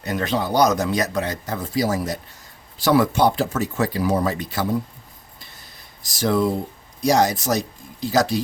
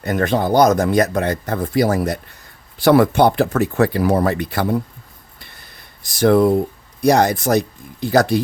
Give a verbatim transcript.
and there's not a lot of them yet, but I have a feeling that some have popped up pretty quick and more might be coming. So, yeah, it's like you got the